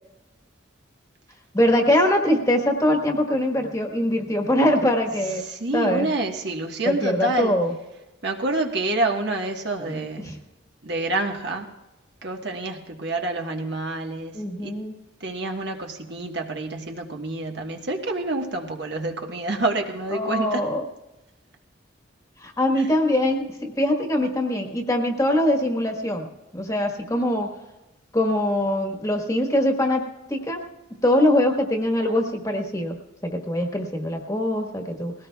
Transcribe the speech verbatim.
¿Verdad que da una tristeza todo el tiempo que uno invirtió, invirtió para, para que, Sí, ¿sabes? una Se desilusión pierda total. todo. Me acuerdo que era uno de esos de, de granja, que vos tenías que cuidar a los animales y Ujú. tenías una cocinita para ir haciendo comida también. ¿Sabés que a mí me gustan un poco los de comida, ahora que me doy cuenta? Oh, a mí también, sí, fíjate que a mí también, y también todos los de simulación, o sea, así como, como los Sims que soy fanática, todos los juegos que tengan algo así parecido, o sea, que tú vayas creciendo la cosa, que tú